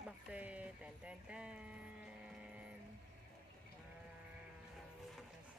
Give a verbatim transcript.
Bakit? Ten, ten, ten. Wow, that's